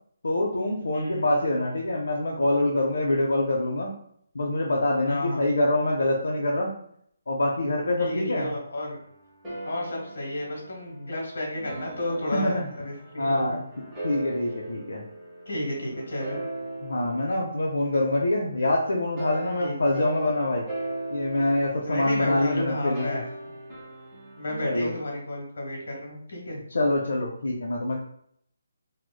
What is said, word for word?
तो तुम फोन के पास ही रहना, ठीक है? मैं तुम्हें कॉल वॉल करूंगा या वीडियो कॉल कर लूंगा। बस मुझे बता देना हाँ कि हाँ। सही कर रहा हूँ मैं, गलत तो नहीं कर रहा। और बाकी घर पे सब ठीक है ठीक ठीक है। है? और और सब सही है, बस तुम ग्लव्स पहन के करना तो थोड़ा रिस्की होगा। हाँ ठी- ठीक है ठीक है ठीक है। ठीक है ठीक है चलो। हाँ मैं ना अब तुम्हें फोन करूंगा, ठीक है? याद से फोन उठा लेना, मैं ठीक। फंस जाऊंगा वरना भाई, कि मैंने यार सब नहीं सामान नहीं, मैं बना उठा लिया लूंगा, मिनट के हाँ लिए। मैं मैं बैठे ही चलो। तुम्हारी कॉल का वेट कर रहा हूँ, ठीक है। चलो चलो ठीक है, मैं तुम्हें